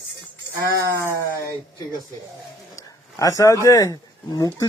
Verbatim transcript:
ঠিক আছে। আচ্ছা, ওই যে মুক্তি